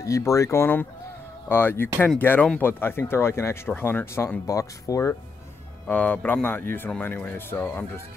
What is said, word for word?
e-brake on them. Uh, you can get them, but I think they're like an extra hundred something bucks for it. Uh, but I'm not using them anyway, so I'm just